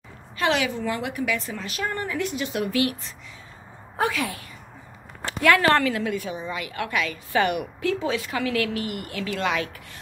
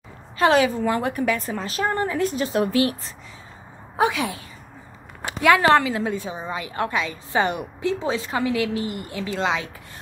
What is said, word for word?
Hello everyone, welcome back to my channel, and this is just a vent. Okay, y'all know I'm in the military, right? Okay, so people is coming at me and be like,